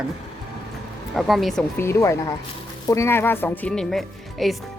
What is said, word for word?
แล้วก็มีส่งฟรีด้วยนะคะพูดง่ายๆว่าสองชิ้นนี่ไม่ไอ